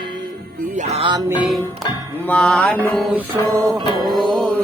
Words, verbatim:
আমি মানুষ